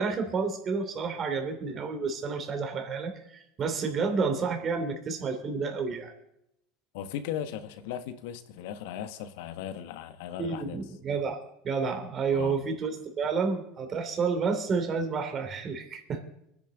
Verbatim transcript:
آخر خالص كده بصراحة عجبتني أوي، بس أنا مش عايز أحرقها لك، بس بجد أنصحك يعني إنك تسمع الفيلم ده أوي يعني. هو في كده شك- شكلها في تويست في الاخر هيحصل فهيغير الع- هيغير أيوه، الاحداث. جدع جدع، أيوه هو اه. في تويست فعلا هتحصل، بس مش عايز بقى أحرقها لك.